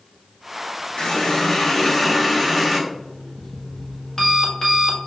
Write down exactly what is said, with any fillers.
(no speech)